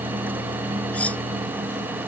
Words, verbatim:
(no speech)